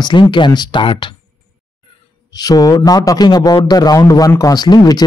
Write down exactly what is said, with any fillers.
counseling can start. So now talking about the round one counseling, which